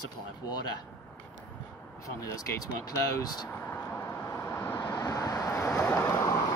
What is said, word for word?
supply of water. If only those gates weren't closed.